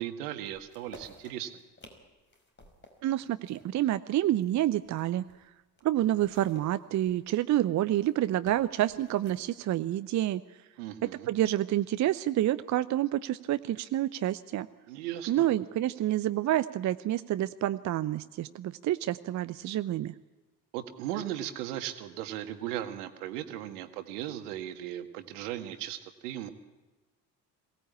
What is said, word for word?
Да и далее оставались интересными. Ну смотри, время от времени меняй детали, пробуй новые форматы, чередуй роли или предлагай участникам вносить свои идеи. Это Угу, поддерживает интерес и дает каждому почувствовать личное участие. ясно. Ну и, конечно, не забывай оставлять место для спонтанности, чтобы встречи оставались живыми. Вот можно ли сказать, что даже регулярное проветривание подъезда или поддержание чистоты